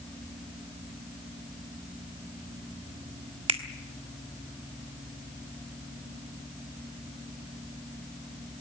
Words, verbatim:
(no speech)